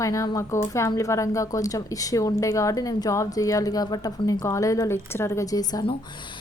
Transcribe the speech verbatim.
అయినా మాకు ఫ్యామిలీ పరంగా కొంచెం ఇష్యూ ఉండే కాబట్టి నేను జాబ్ చేయాలి కాబట్టి అప్పుడు నేను కాలేజీలో లెక్చరర్గా చేశాను.